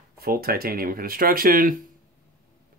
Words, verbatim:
Full titanium construction.